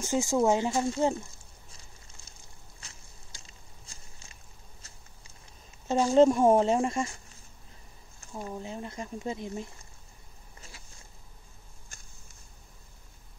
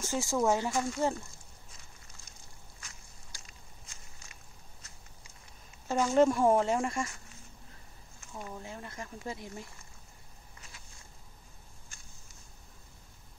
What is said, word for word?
สวยๆนะคะเพื่อนกำลังเริ่มห่อแล้วนะคะห่อแล้วนะคะเพื่อนๆเห็นไหม